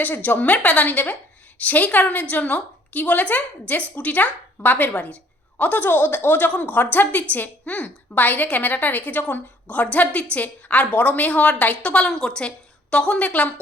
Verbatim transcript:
সে জন্মের প্যাদানি দেবে, সেই কারণের জন্য কি বলেছে যে স্কুটিটা বাপের বাড়ির। অথচ ও যখন ঘরঝাড় দিচ্ছে, হুম বাইরে ক্যামেরাটা রেখে যখন ঘরঝাড় দিচ্ছে আর বড় মেয়ে হওয়ার দায়িত্ব পালন করছে, তখন দেখলাম